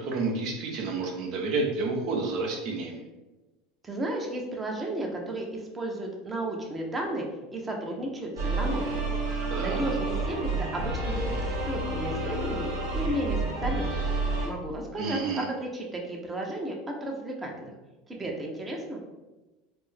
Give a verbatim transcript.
которому действительно можно доверять для ухода за растениями? Ты знаешь, есть приложения, которые используют научные данные и сотрудничают с агрономами. Так, Надежные сервисы обычно ведут ссылки на исследования и мнения специалистов. Могу рассказать, мгм. как отличить такие приложения от развлекательных. Тебе это интересно?